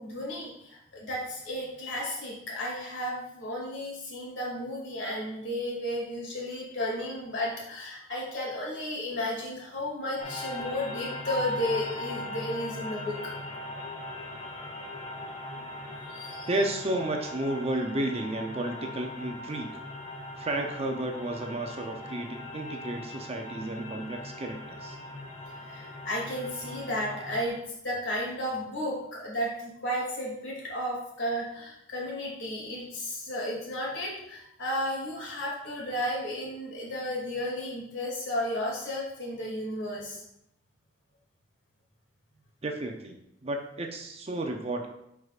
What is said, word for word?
Dhoni, that's a classic. I have only seen the movie and they were visually turning, but I can only imagine how much more depth uh, there is, there is in the book. There's so much more world building and political intrigue. Frank Herbert was a master of creating intricate societies and complex characters. I can see that it's the kind of book that requires a bit of co- community. It's uh, it's not it. Uh, you have to dive in the really impress uh, yourself in the universe. Definitely. But it's so rewarding.